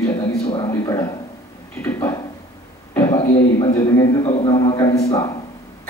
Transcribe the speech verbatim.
didatangi seorang daripada di depan. Ya Pak Kiai, panjenengan itu kalau ngamalkan Islam